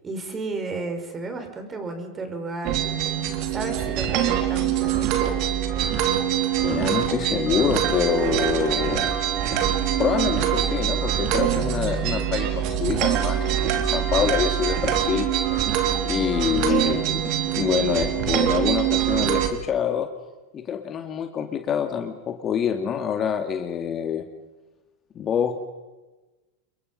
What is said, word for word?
Y sí, eh, se ve bastante bonito el lugar. ¿Sabes si lo frecuenta mucha gente? Mira, no estoy seguro, pero probablemente sí, ¿no? Porque creo que es una, una playa conocida, además, en San Pablo, había sido de Brasil. Y, y bueno, este, en alguna ocasión había escuchado, y creo que no es muy complicado tampoco ir, ¿no? Ahora, eh, vos